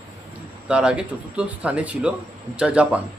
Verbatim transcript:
তার আগে চতুর্থ স্থানে ছিল যা জাপান।